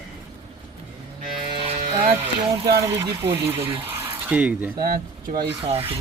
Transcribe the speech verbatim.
ਚੋਂ ਚਾਣ ਵੀ ਜੀ ਪੋਲੀ ਬੜੀ ਠੀਕ ਜੇ ਚਵਾਈ ਸਾਫ